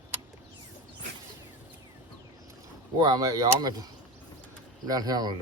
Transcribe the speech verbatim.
Ủa mẹ gió mày đang theo